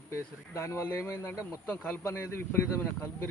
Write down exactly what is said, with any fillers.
దానివల్ల ఏమైందంటే మొత్తం కలుపు అనేది విపరీతమైన కలుపు